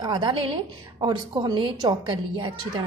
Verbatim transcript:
आधा ले लें और इसको हमने चॉक कर लिया अच्छी तरह